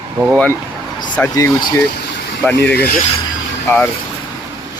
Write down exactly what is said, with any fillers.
ভগবান সাজিয়ে গুছিয়ে বানিয়ে রেখেছে। আর